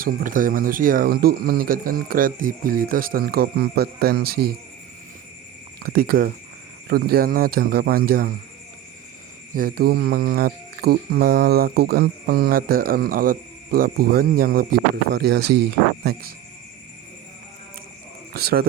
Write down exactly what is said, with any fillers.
Sumber daya manusia untuk meningkatkan kredibilitas dan kompetensi. Ketiga, rencana jangka panjang, yaitu mengaku, melakukan pengadaan alat pelabuhan yang lebih bervariasi. Next, strategi